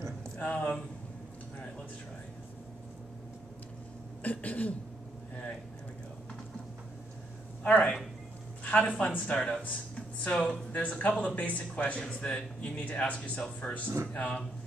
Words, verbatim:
Um, all right, let's try. All right, there we go. All right, how to fund startups. So there's a couple of basic questions that you need to ask yourself first. Um,